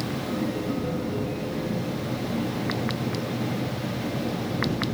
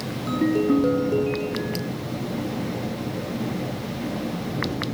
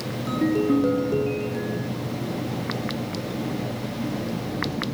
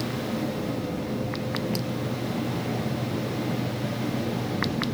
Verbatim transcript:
(no speech)